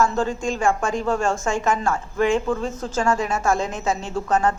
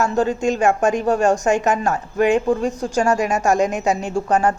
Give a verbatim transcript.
चांदोरीतील व्यापारी व व्यावसायिकांना वेळेपूर्वीच सूचना देण्यात आल्याने त्यांनी दुकानात